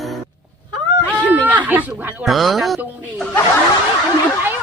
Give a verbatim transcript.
Ay, may nga ay sugan. Orang magatong di.